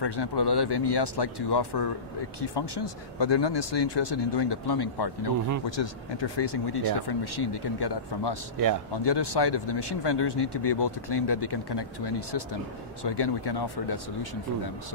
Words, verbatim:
For example, a lot of M E S like to offer key functions, but they're not necessarily interested in doing the plumbing part, you know, mm-hmm. which is interfacing with each yeah. different machine. They can get that from us. Yeah. On the other side, if the machine vendors need to be able to claim that they can connect to any system, so again, we can offer that solution for mm. them. So